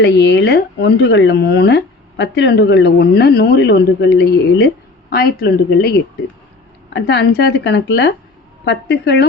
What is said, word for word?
ஏழு, ஒன்றுகளில் மூணு, பத்தில் ஒன்றுகளில் ஒன்று, நூறில் ஒன்றுகளில் ஏழு, ஆயிரத்தில் ஒன்றுகளில் எட்டு. அடுத்த அஞ்சாவது கணக்கில் பத்துகளும்